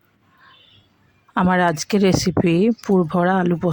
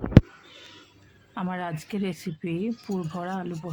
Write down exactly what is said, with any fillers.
আমার আজকের রেসিপি পুর ভরা আলু পোস্ত।